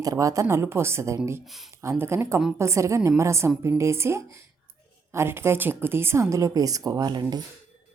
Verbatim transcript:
తర్వాత నలుపు వస్తుందండి. అందుకని కంపల్సరిగా నిమ్మరసం పిండేసి అరటికాయ చెక్కు తీసి అందులో వేసుకోవాలండి.